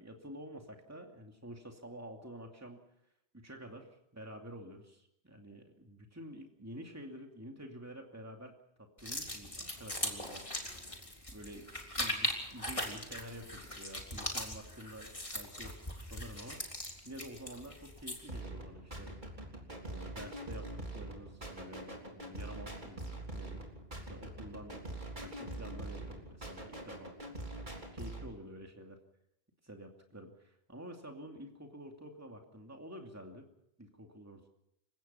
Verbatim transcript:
Yatılı olmasak da yani sonuçta sabah altıdan akşam üçe kadar beraber oluyoruz. Yani bütün yeni şeyleri, yeni tecrübeleri beraber tattığımız için arkadaşlarımla böyle ilginç şeyler yapıyoruz. Ya. Şimdi şu an baktığımda belki sanırım ama yine de o zamanlar çok keyifli geliyor bana işte. Derste yaptıklarımız, yaramazlığımız, okuldan başka planlar yapıyorduk mesela ilk defa. Keyifli oluyordu öyle şeyler. Lisede yaptıklarım. Ama mesela bunun ilkokul, ortaokula baktığımda o da güzeldi. İlkokul,